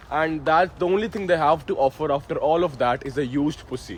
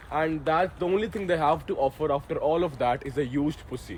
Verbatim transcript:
And that's the only thing they have to offer after all of that is a used pussy.